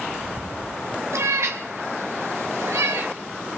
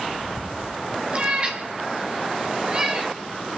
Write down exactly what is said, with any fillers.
(no speech)